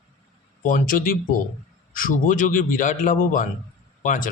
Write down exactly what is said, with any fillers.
পঞ্চদিব্য শুভযোগে বিরাট লাভবান পাঁচ